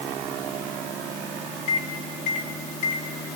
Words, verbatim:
(no speech)